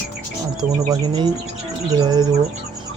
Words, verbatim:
আর তো কোনো পাখি নেই, দেখা দেবো।